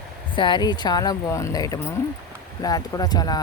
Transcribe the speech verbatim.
శారీ చాలా బాగుంది item. Cloth కూడా చాలా